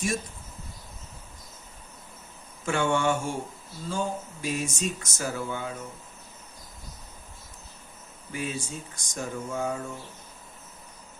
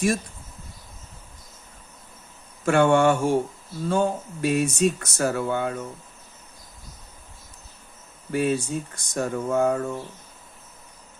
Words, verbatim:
વિદ્યુત પ્રવાહોનો બેઝિક સરવાળો બેઝિક સરવાળો